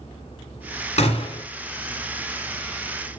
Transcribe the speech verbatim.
(no speech)